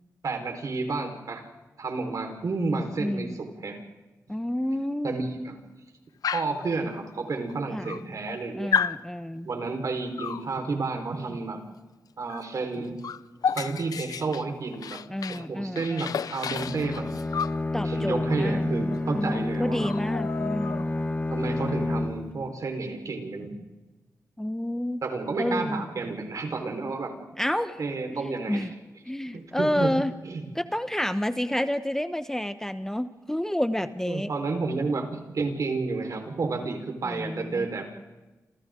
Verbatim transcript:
แปดนาทีบ้างอ่ะทำออกมาอืมบางเส้นไม่สุกแฮะอืแต่มมีแบบพ่อเพื่อนนะครับเขาเป็นฝรั่งค่ะเศสแท้เลยอืเนี่ยมอืมวันนั้นไปกินข้าวที่บ้านเขาทำแบบอ่าเป็นสปาเกตตี้เพสโต้ให้กินแบบอืมโอ้โหอืมเส้นอืแบมบอาเดนเซ่แบบตอบผมโจยกทย์ให้เลมายกคือเข้าใจเลยก็ว่าดีมากอืมทำไมเขาถึงทำพวกเส้นอย่างนี้เก่งกันอืมแต่ผมก็เออไม่กล้าถามแกเหมือนกันนะตอนนั้นว่าแบบเอ้า เอ๊ะต้มยังไง เออก็ต้องถามมาสิคะเราจะได้มาแชร์กันเนาะข้อมูลแบบนี้ตอนนั้นผมยังแบบเก่งๆอยู่ไงครับเพราะปกติคือไปอือ่ะจะเจอแต่ม